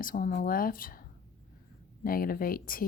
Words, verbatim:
This one on the left, negative eight t.